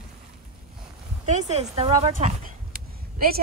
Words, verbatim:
This is the rubber tag, which